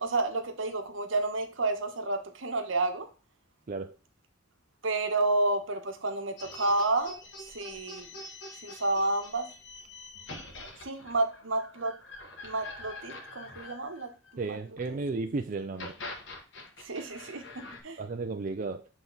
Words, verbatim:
O sea, lo que te digo, como ya no me dedico a eso, hace rato que no le hago. Claro. Pero, pero pues cuando me tocaba, sí, sí usaba ambas. Sí, Mat, Matplot, Matplotlib, ¿cómo se llama? La, sí, Matplotlib. Es medio difícil el nombre. Sí, sí, sí. Bastante complicado.